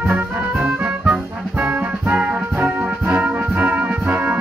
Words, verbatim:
(no speech)